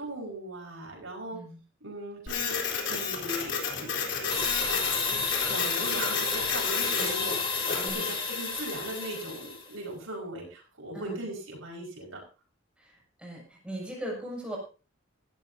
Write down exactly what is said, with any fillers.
动物啊，然后嗯，就是就是自然的那种那种氛围，我会更喜欢一些的。嗯，你这个工作